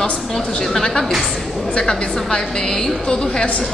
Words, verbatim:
Nosso ponto G tá na cabeça. Se a cabeça vai bem, todo o resto